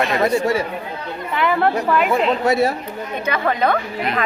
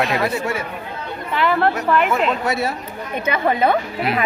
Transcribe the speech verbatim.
এটা হলো